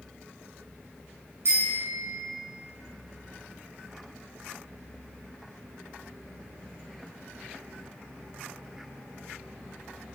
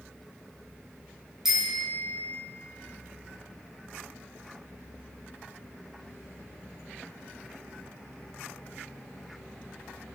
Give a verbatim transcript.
(no speech)